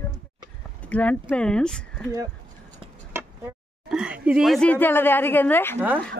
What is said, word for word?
grandparents. It is easy to tell the